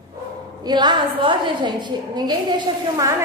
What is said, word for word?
E lá as lojas, gente, ninguém deixa filmar, né?